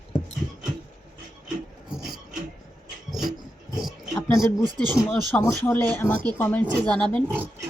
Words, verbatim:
আপনাদের বুঝতে সমস্যা হলে আমাকে কমেন্টসে জানাবেন।